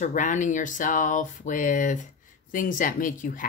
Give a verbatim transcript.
surrounding yourself with things that make you